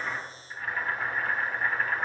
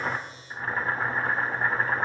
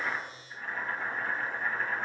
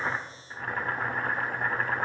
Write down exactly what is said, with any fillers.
(no speech)